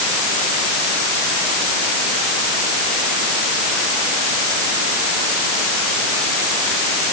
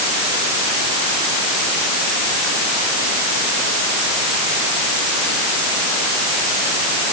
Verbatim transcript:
(no speech)